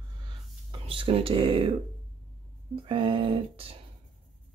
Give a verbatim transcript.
I'm just going to do red,